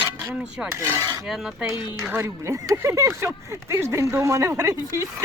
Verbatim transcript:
Замечательно. Я на те і варю, блін. Щоб тиждень вдома не варити їсти.